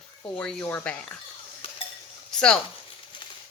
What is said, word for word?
for your bath. So